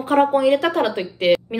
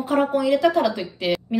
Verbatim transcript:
カラコン入れたからといって、皆